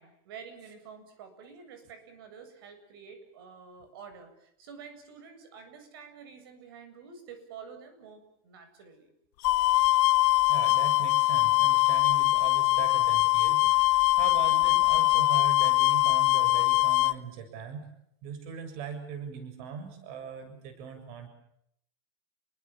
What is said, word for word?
Wearing uniforms properly and respecting others help create uh, order. So when students understand the reason behind rules, they follow them more naturally. Yeah, that makes sense. Understanding is always better than fear. I've always also heard that uniforms are very common in Japan. Do students like wearing uniforms or they don't want?